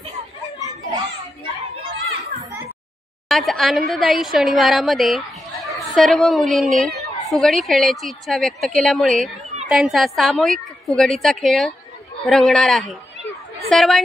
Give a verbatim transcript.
आज आनंददायी शनिवारामध्ये सर्व मुलींनी फुगडी खेळण्याची इच्छा व्यक्त केल्यामुळे त्यांचा सामूहिक फुगडीचा खेळ रंगणार आहे। सर्वांनी